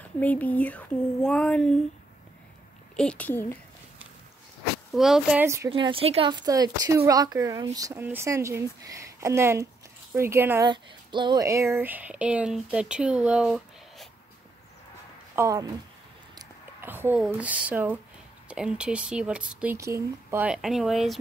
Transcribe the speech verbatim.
maybe one eighteen. Well, guys, we're gonna take off the two rocker arms on this engine, and then we're gonna blow air in the two low um, holes, so and to see what's leaking. But anyways.